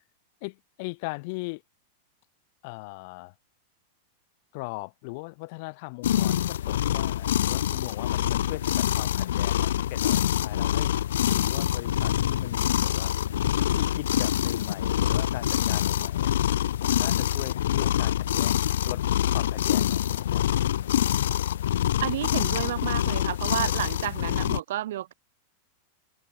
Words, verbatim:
ไอ้ ไอ้การที่ เอ่อ กรอบ หรือว่าวัฒนธรรมองค์กรที่มันเปิดกว้างอะ คุณมองว่ามัน มันช่วยสกัดความขัดแย้งไหม? ถ้าเกิดว่าสุดท้ายแล้ว เฮ้ย หรือว่าบริษัทที่มันมีแบบว่าวิธีคิดแบบใหม่ ๆ หรือว่าการจัดการใหม่ ๆ มันน่าจะช่วยให้ลดการขัดแย้ง ลดความขัดแย้งไหม? อันนี้เห็นด้วยมาก ๆ เลยค่ะ เพราะว่าหลังจากนั้นน่ะ หมวกก็มีโอก